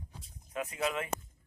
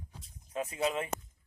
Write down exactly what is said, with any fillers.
ਸਤਿ ਸ਼੍ਰੀ ਅਕਾਲ ਬਾਈ।